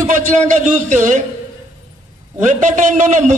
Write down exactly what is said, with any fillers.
వచ్చినాక చూస్తే ఒకటెండున్న